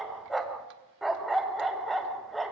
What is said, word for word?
(no speech)